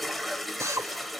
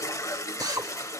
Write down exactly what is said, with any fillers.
(no speech)